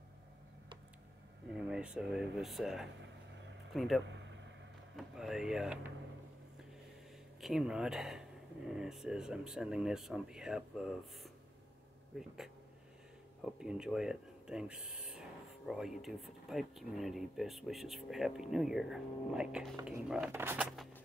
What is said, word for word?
Anyway, so it was uh, cleaned up by uh, Keenrod, and it says, "I'm sending this on behalf of Rick. Hope you enjoy it. Thanks for all you do for the pipe community. Best wishes for a Happy New Year, Mike Keenrod."